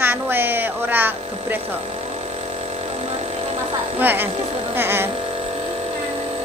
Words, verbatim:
anu ora gebres kok. Masak. Heeh. Heeh.